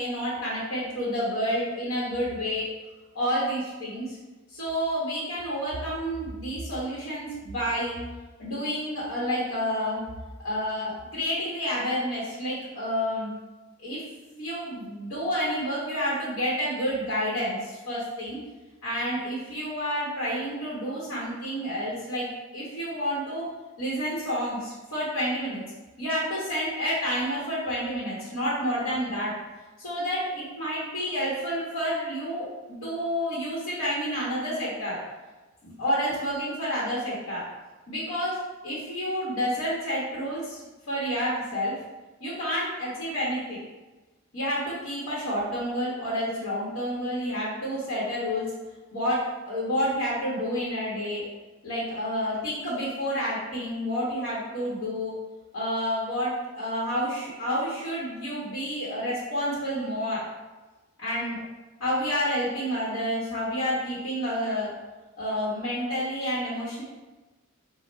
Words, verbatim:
not connected through the world in a good way, all these things. So we can overcome these solutions by doing uh, like uh, uh, creating the awareness. Like um, if you do any work, you have to get a good guidance first thing. And if you are trying to do something else, like if you want to listen songs for twenty minutes, you have to set a timer for twenty minutes, not more than that, so that it might be helpful for you to use the time in another sector or else working for other sector. Because if you doesn't set rules for yourself, you can't achieve anything. You have to keep a short term goal or else long term goal. You have to set a rules, what uh, what you have to do in a day, like uh, think before acting, what you have to do, uh, what uh, how sh- how should you be responsible more, and how we are helping others, how we are keeping uh, uh, mentally and emotion,